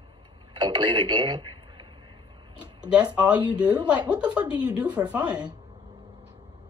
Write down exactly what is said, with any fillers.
Come play the game? That's all you do? Like, what the fuck do you do for fun?